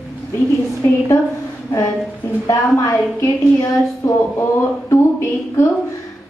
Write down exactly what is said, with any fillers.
He state uh, the market here so uh, too big